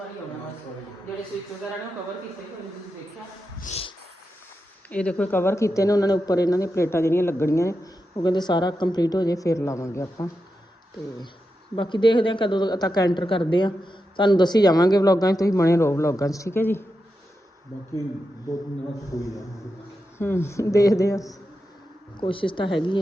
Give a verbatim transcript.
ਜਿਹੜੇ ਸਵਿਚ ਵਗੈਰਾ ਨੇ ਕਵਰ ਕੀਤੇ ਤੁਸੀਂ ਦੇਖਿਆ। ਇਹ ਦੇਖੋ ਕਵਰ ਕੀਤੇ ਨੇ ਉਹਨਾਂ ਨੇ ਉੱਪਰ ਇਹਨਾਂ ਦੀਆਂ ਪਲੇਟਾਂ ਜਿਹੜੀਆਂ ਲੱਗਣੀਆਂ ਨੇ ਉਹ ਕਹਿੰਦੇ ਸਾਰਾ ਕੰਪਲੀਟ ਹੋ ਜਾਏ ਫਿਰ ਲਾਵਾਂਗੇ ਆਪਾਂ। ਤੇ ਬਾਕੀ ਦੇਖਦੇ ਹਾਂ ਕਦੋਂ ਤੱਕ ਐਂਟਰ ਕਰਦੇ ਹਾਂ, ਤੁਹਾਨੂੰ ਦੱਸੀ ਜਾਵਾਂਗੇ ਵਲੋਗਾਂ 'ਚ, ਤੁਸੀਂ ਬਣੇ ਰਹੋ ਵਲੋਗਾਂ 'ਚ, ਠੀਕ ਹੈ ਜੀ। ਬਾਕੀ ਦੋ ਤਿੰਨ ਦਿਨਾਂ 'ਚ ਹੋਈ ਜਾਵਾਂਗੇ। ਹੂੰ ਦੇਖਦੇ ਹਾਂ, ਕੋਸ਼ਿਸ਼ ਤਾਂ ਹੈਗੀ ਹੈ।